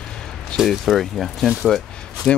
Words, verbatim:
two, three, yeah, ten foot. Then